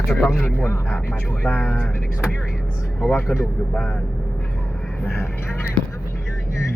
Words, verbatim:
จะต้องนิมนต์พระมาที่บ้านเพราะว่ากระดูกอยู่บ้านนะฮะ